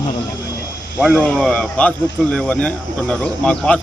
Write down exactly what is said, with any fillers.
వాళ్ళు పాస్బుక్లు లేవని అంటున్నారు. మాకు పాస్